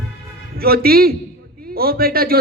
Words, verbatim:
ज्योति, ओ बेटा ज्योति।